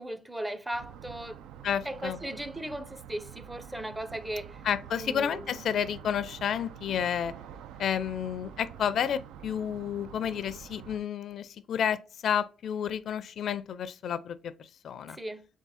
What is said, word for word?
il tuo l'hai fatto. Ecco, Certo. essere gentili con se stessi forse è una cosa che, Ecco, sicuramente mhmm essere riconoscenti e, ehm, ecco, avere più, come dire, si mhmm, sicurezza, più riconoscimento verso la propria persona. Sì.